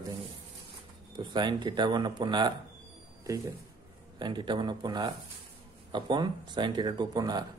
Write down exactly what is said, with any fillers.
देंगे। तो sine theta one upon are, ठीक है, sine theta one upon are upon sine theta two upon are,